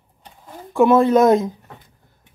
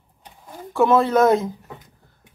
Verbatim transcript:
Comment il aille?